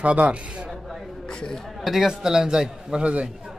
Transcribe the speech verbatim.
Father. ঠিক আছে তাহলে আমি যাই, বাসা যাই।